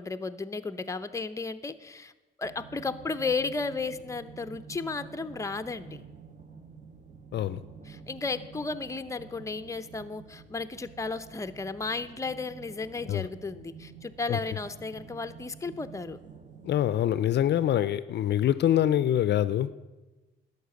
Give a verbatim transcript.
రేపు పొద్దున్నేకి ఉంటాయి. కాకపోతే ఏంటి అంటే అప్పటికప్పుడు వేడిగా వేసినంత రుచి మాత్రం రాదండి. అవును. ఇంకా ఎక్కువగా మిగిలిందనుకోండి ఏం చేస్తాము, మనకి చుట్టాలొస్తారు కదా! మా ఇంట్లో అయితే గనుక నిజంగా ఇది ఆ! జరుగుతుంది. ఓకే. చుట్టాలెవరైనా వస్తే గనుక వాళ్ళు తీసుకెళ్ళిపోతారు. ఆ! అవును. నిజంగా మనకి మిగులుతుందని గాదు.